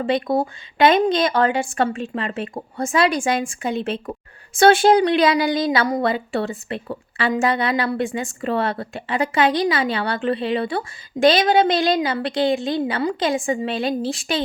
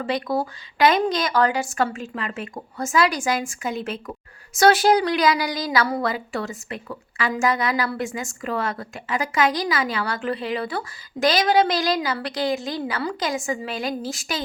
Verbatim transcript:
ಮಾಡಬೇಕು, ಟೈಮ್ಗೆ orders complete ಮಾಡಬೇಕು, ಹೊಸ ಡಿಸೈನ್ಸ್ ಕಲಿಬೇಕು, ಸೋಷಿಯಲ್ ಮೀಡಿಯಾನಲ್ಲಿ ನಮ್ಮ ವರ್ಕ್ ತೋರಿಸ್ಬೇಕು. ಅಂದಾಗ ನಮ್ಮ ಬಿಸ್ನೆಸ್ ಗ್ರೋ ಆಗುತ್ತೆ. ಅದಕ್ಕಾಗಿ ನಾನು ಯಾವಾಗಲೂ ಹೇಳೋದು, ದೇವರ ಮೇಲೆ ನಂಬಿಕೆ ಇರಲಿ, ನಮ್ಮ ಕೆಲಸದ ಮೇಲೆ ನಿಷ್ಠೆ